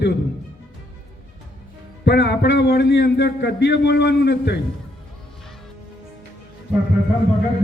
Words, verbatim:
પણ આપણા વોર્ડની અંદર કદીએ બોલવાનું નથી થયું. પણ પ્રથમ વખત